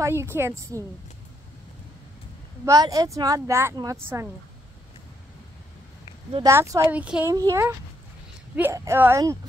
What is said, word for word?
why you can't see me. But it's not that much sunny. So that's why we came here. We, uh, and